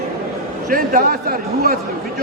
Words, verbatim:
შენ დაასარი, უაძლევ ბიჭო.